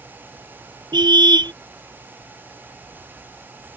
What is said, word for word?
(no speech)